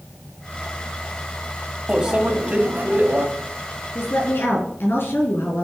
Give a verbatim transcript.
Oh, someone didn't create it. Just let me out, and I'll show you how well